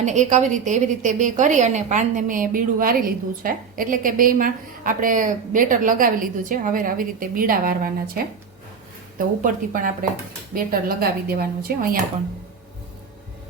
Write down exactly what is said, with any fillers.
અને એક આવી રીતે એવી રીતે બે કરી અને પાનને મેં બીડું વારી લીધું છે, એટલે કે બેમાં આપણે બેટર લગાવી લીધું છે. હવે આવી રીતે બીડા વારવાના છે, તો ઉપરથી પણ આપણે બેટર લગાવી દેવાનું છે અહીંયા પણ.